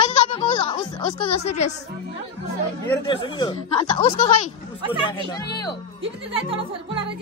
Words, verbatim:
तपाईँको उस उसको जस्तै ड्रेस मेरो ड्रेस हो नि यो अन्त उसको खै